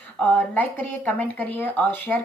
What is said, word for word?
और लाइक करिए, कमेंट करिए और शेयर